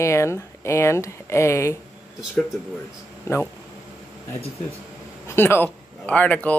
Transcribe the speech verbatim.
An and a. Descriptive words. Nope. Adjective. No. Article.